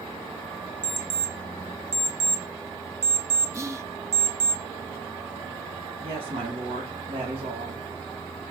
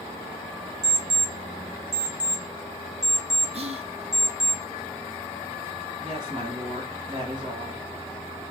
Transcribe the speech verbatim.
Yes, my lord, that is all.